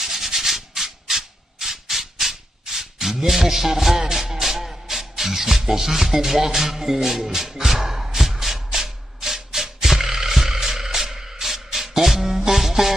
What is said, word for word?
El mundo cerrado y su pasito mágico. ¿Dónde está?